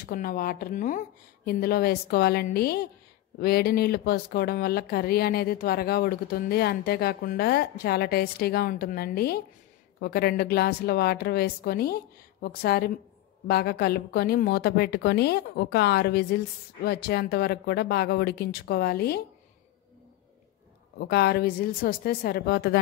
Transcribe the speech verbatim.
కున్న వాటర్ను ఇందులో వేసుకోవాలండి. వేడి నీళ్లు పోసుకోవడం వల్ల కర్రీ అనేది త్వరగా ఉడుకుతుంది, అంతేకాకుండా చాలా టేస్టీగా ఉంటుందండి. ఒక రెండు గ్లాసుల వాటర్ వేసుకొని ఒకసారి బాగా కలుపుకొని మూత పెట్టుకొని ఒక ఆరు విజిల్స్ వచ్చేంత వరకు కూడా బాగా ఉడికించుకోవాలి. ఒక ఆరు విజిల్స్ వస్తే సరిపోతుంది.